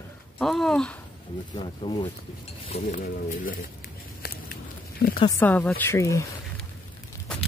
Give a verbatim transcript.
Oh. The cassava tree.